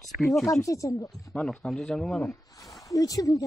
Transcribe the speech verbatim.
Speed. Iwo kamsi cendu. Mano, kamsi cendu mano. YouTube.